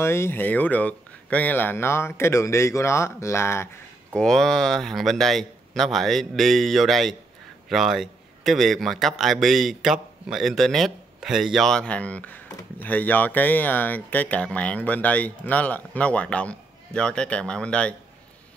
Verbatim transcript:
mới hiểu được, có nghĩa là nó cái đường đi của nó là của thằng bên đây nó phải đi vô đây, rồi cái việc mà cấp i pê, cấp internet thì do thằng thì do cái cái card mạng bên đây nó là nó hoạt động, do cái card mạng bên đây.